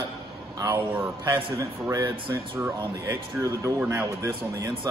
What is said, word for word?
our passive infrared sensor on the exterior of the door, now with this on the inside.